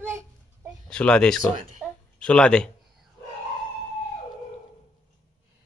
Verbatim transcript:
सुला दे इसको, सुला दे।